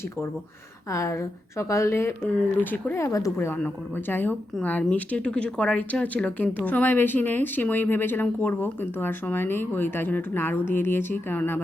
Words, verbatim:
লুচি করব আর সকালে লুচি করে আবার দুপুরে অন্ন করব। যাই হোক, আর মিষ্টি একটু কিছু করার ইচ্ছা হচ্ছিলো কিন্তু সময় বেশি নেই। সিমই ভেবেছিলাম করব কিন্তু আর সময় নেই, ওই তাই জন্য একটু নাড়ু দিয়ে দিয়েছি, কারণ আবার